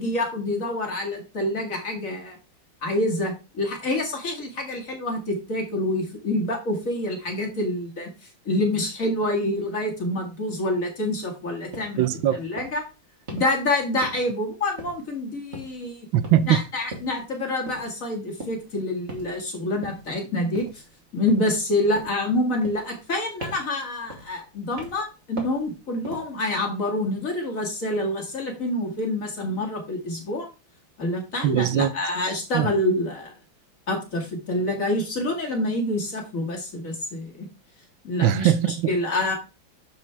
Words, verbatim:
ياخد يدور على الثلاجه حاجه عايزها. هي صحيح الحاجه الحلوه هتتاكل ويبقوا فيا الحاجات اللي مش حلوه لغايه ما تبوظ ولا تنشف ولا تعمل في الثلاجه. ده ده ده عيبه. ممكن دي نعتبرها بقى سايد افكت للشغلانه بتاعتنا دي. بس لا عموما لا كفايه ان انا ضامنه انهم كلهم هيعبروني غير الغساله. الغساله فين وفين مثلا مره في الاسبوع ولا بتاع. لا لا هشتغل اكتر في الثلاجه. هيفصلوني لما يجوا يسافروا بس بس لا مش مشكله.